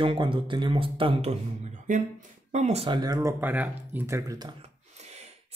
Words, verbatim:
cuando tenemos tantos números. Bien, vamos a leerlo para interpretarlo.